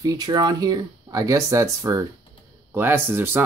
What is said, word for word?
feature on here. I guess that's for glasses or something.